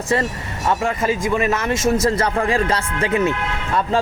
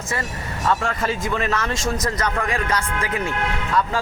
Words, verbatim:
আছেন আপনারা খালি জীবনে নামই শুনছেন জাফলংয়ের গাছ দেখেননি আপনার